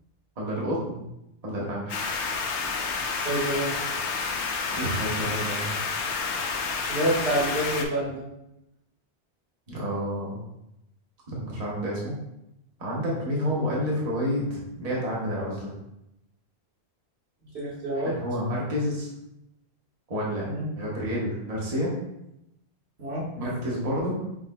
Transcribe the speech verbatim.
Under oath at that time. Okay. Yes, I'm going اه متذكرش عامل ده اسمه. عندك مين هو مؤلف رواية مئة عام من العزلة؟ اديني هل اختيارات. هو ماركيز ولا مم. غابرييل غارسيا اه. ماركيز برضه